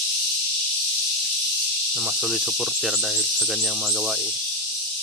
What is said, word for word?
na masulit supporter dahil sa ganyang mga gawain.